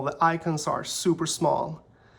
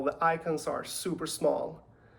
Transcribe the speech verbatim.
The icons are super small.